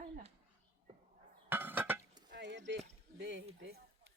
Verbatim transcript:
Aí é B, B, B.